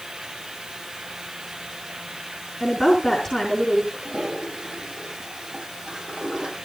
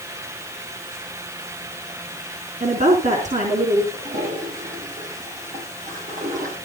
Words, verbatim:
And about that time, a little